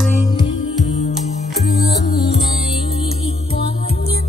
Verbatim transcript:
thương ngày quá nhất